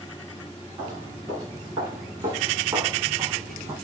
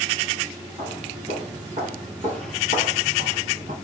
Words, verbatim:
(no speech)